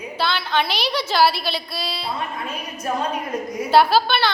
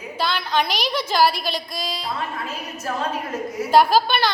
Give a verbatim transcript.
தான் அநேக ஜாதிகளுக்கு தகப்பன